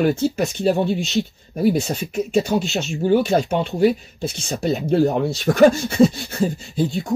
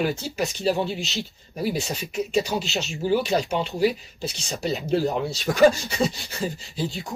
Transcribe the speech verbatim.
Le type parce qu'il a vendu du shit. Bah oui, mais ça fait quatre ans qu'il cherche du boulot, qu'il n'arrive pas à en trouver, parce qu'il s'appelle Abdelrahman, je sais pas quoi. Et du coup,